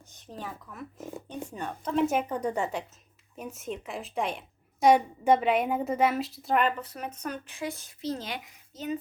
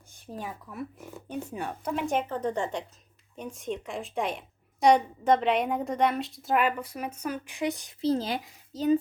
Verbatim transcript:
świniakom. Więc no, to będzie jako dodatek. Więc chwilkę już daję. E, dobra, jednak dodam jeszcze trochę, bo w sumie to są trzy świnie, więc